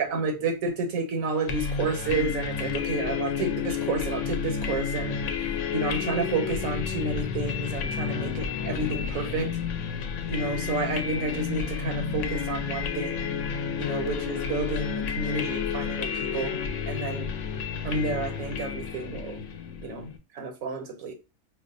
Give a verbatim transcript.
I'm addicted to taking all of these courses, and it's like, okay, I'll take this course and I'll take this course, and you know, I'm trying to focus on too many things. I'm trying to make it, everything perfect, you know, so I, I think I just need to kind of focus on one thing, you know, which is building a community, finding people, and then from there, I think everything will, you know, kind of fall into place.